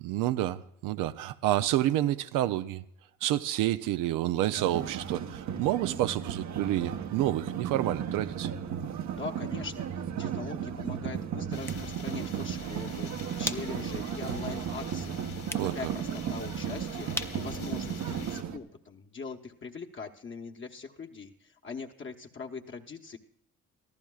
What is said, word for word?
Ну да, ну да. А современные технологии, соцсети или онлайн-сообщества могут способствовать появлению новых неформальных традиций? Да, конечно, технологии помогают быстро распространять флешмобы, челленджи и онлайн-акции. Вот Такая как. простота участия и возможность делиться опытом делает их привлекательными для всех людей, а некоторые цифровые традиции